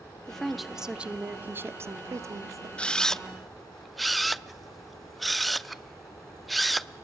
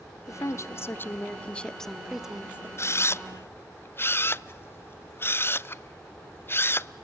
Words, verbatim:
The French were searching American ships on pretense that